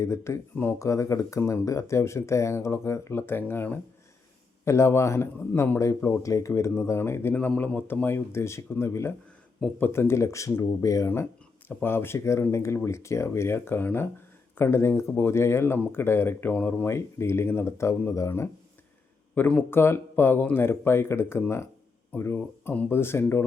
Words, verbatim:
ചെയ്തിട്ട് നോക്കാതെ കിടക്കുന്നുണ്ട്. അത്യാവശ്യം തേങ്ങകളൊക്കെ ഉള്ള തെങ്ങാണ്. എല്ലാ വാഹനങ്ങളും നമ്മുടെ ഈ പ്ലോട്ടിലേക്ക് വരുന്നതാണ്. ഇതിന് നമ്മൾ മൊത്തമായി ഉദ്ദേശിക്കുന്ന വില മുപ്പത്തഞ്ച് ലക്ഷം രൂപയാണ്. അപ്പോൾ ആവശ്യക്കാരുണ്ടെങ്കിൽ വിളിക്കുക, വരിക, കാണുക. കണ്ട് നിങ്ങൾക്ക് ബോധ്യമായാൽ നമുക്ക് ഡയറക്റ്റ് ഓണറുമായി ഡീലിംഗ് നടത്താവുന്നതാണ്. ഒരു മുക്കാൽ ഭാഗം നിരപ്പായി കിടക്കുന്ന ഒരു അമ്പത് സെൻറ്റോളം